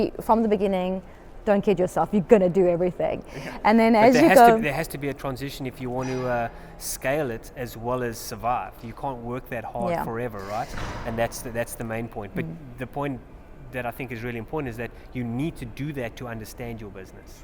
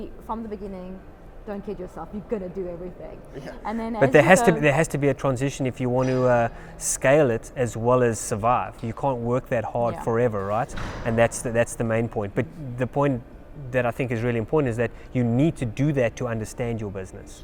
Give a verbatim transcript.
From the beginning, don't kid yourself, you're going to do everything. And then but as there you has go, to, there has to be a transition if you want to uh, scale it as well as survive. You can't work that hard yeah. forever, right? And that's the, that's the main point. But mm-hmm. the point that I think is really important is that you need to do that to understand your business.